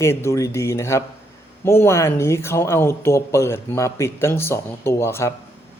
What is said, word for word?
เกตดูดีๆนะครับเมื่อวานนี้เขาเอาตัวเปิดมาปิดตั้งสองตัวครับ